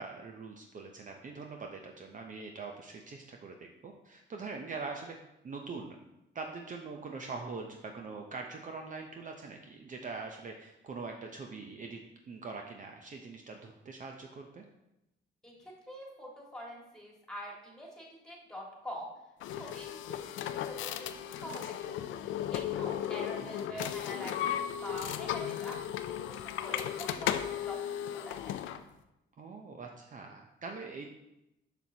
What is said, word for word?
আ rules বলেছেন আপনি। ধন্যবাদ এটার জন্য। আমি এটা অবশ্যই চেষ্টা করে দেখব। তো ধরেন যারা আসলে নতুন, তাদের জন্য কোনো সহজ বা কোনো কার্যকর অনলাইন টুল আছে নাকি? যেটা আসলে কোনো একটা ছবি এডিট উম করা কিনা সেই জিনিসটা ধরতে সাহায্য করবে? এক্ষেত্রে ফটো ফরেনসিস আর ইমেজ এডিটেড ডট কম ছবি তুলতে বেশ সহজ একটা tool। এগুলো এরর মেলওয়্যার অ্যানালাইসিস বা মেটাডেটা বিশ্লেষণ করে পরিবর্তনগুলো তথ্য দেখায়। ও আচ্ছা। তাহলে এই